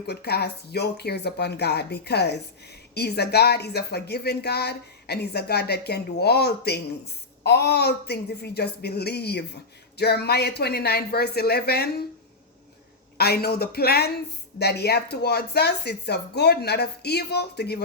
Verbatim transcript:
could cast your cares upon God, because he's a God, he's a forgiving God, and he's a God that can do all things. All things if we just believe. Jeremiah twenty-nine verse eleven. I know the plans that he have towards us. It's of good, not of evil, to give us